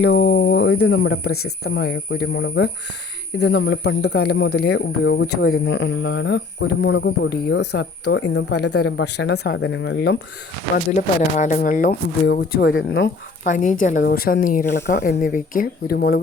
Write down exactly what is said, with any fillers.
Hello, ഇത് നമ്മുടെ പ്രശസ്തമായ കുരുമുളക്. ഇത് നമ്മൾ പണ്ട് കാലം മുതലേ ഉപയോഗിച്ചു വരുന്ന ഒന്നാണ്. കുരുമുളക് പൊടിയോ സത്തോ ഇന്നും പലതരം ഭക്ഷണ സാധനങ്ങളിലും മധുര പലഹാരങ്ങളിലും ഉപയോഗിച്ചു വരുന്നു. പനി, ജലദോഷം, നീരിളക്കം എന്നിവയ്ക്ക് കുരുമുളക്